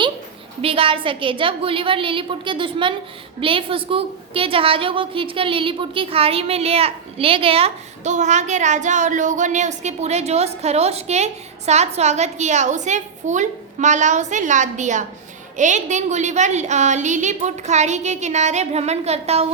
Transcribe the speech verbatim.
बिगाड़ सके। जब गुलिवर लिलीपुट के दुश्मन ब्लेफुस्कू के जहाज़ों को खींचकर लिलीपुट की खाड़ी में ले ले गया तो वहाँ के राजा और लोगों ने उसके पूरे जोश खरोश के साथ स्वागत किया, उसे फूल मालाओं से लाद दिया। एक दिन गुलिवर लिलीपुट खाड़ी के किनारे भ्रमण करता हुआ